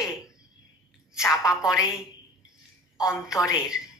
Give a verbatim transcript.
চাপা পড়ে অন্তরের।